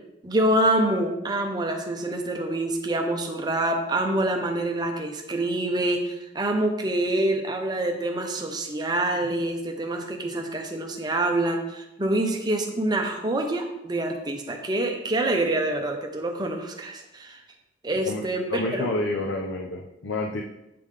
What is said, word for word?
Yo amo, amo las canciones de Rubinsky, amo su rap, amo la manera en la que escribe, amo que él habla de temas sociales, de temas que quizás casi no se hablan. Rubinsky es una joya de artista. Qué, qué alegría de verdad que tú lo conozcas. Lo, mi- Este, lo pero mismo digo realmente. Un artista.